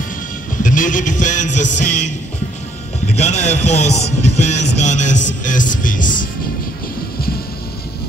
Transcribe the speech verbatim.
The Navy defends the sea. The Ghana Air Force defends Ghana's airspace.